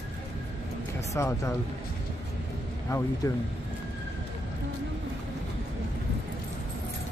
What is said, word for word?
Casado, how are you doing?